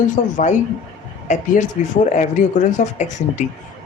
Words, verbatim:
of Y appears before every occurrence of X in T.